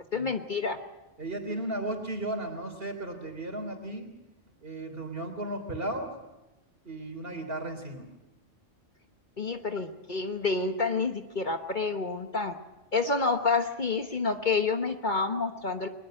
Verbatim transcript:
Esto es mentira. Ella tiene una voz chillona, no sé, pero te vieron a ti en reunión con los pelados y una guitarra encima. Oye, pero es que inventan, ni siquiera preguntan. Eso no fue así, sino que ellos me estaban mostrando el